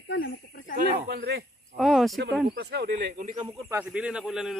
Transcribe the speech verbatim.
Ikaw na magkupras ano? Ikaw na, Juan, Re. Oh, si Juan. Magkupras ka o dili? Kung di ka magkupras, bilhin ako lang